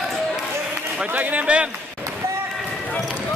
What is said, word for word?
All right, take it in, Ben.